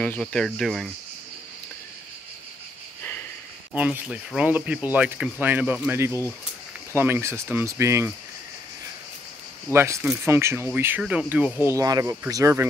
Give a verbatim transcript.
knows what they're doing. Honestly, for all the people who like to complain about medieval plumbing systems being less than functional, we sure don't do a whole lot about preserving